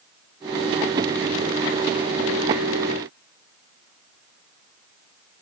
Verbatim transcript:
(no speech)